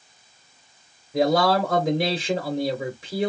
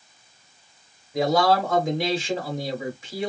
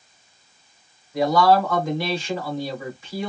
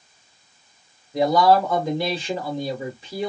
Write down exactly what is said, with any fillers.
The alarm of the nation on the repeal